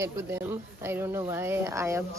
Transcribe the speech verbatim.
To them, I don't know why I am